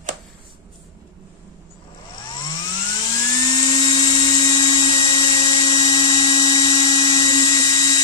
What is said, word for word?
(no speech)